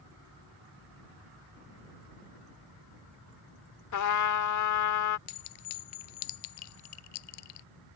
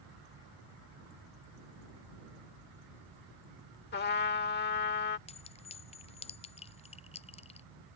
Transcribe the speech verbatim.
(no speech)